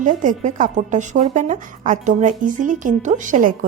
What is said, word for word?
দেখবে কাপড়টা সরবে না আর তোমরা ইজিলি কিন্তু সেলাই